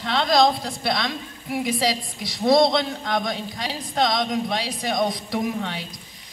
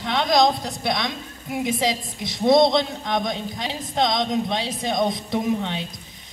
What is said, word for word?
Ich habe auf das Beamtengesetz geschworen, aber in keinster Art und Weise auf Dummheit.